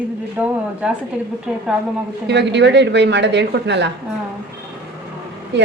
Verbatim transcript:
ಇದು ಜಾಸ್ತಿ ತೆಗೆದ್ಬಿಟ್ರೆ ಪ್ರಾಬ್ಲಮ್ ಆಗುತ್ತೆ. ಇವಾಗ ಡಿವೈಡೆಡ್ ಬೈ ಮಾಡೋದು ಹೇಳ್ಕೊಟ್ನಲ್ಲ.